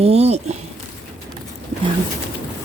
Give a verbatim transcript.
นี้